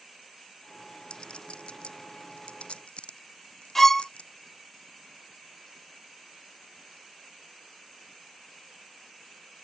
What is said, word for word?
(no speech)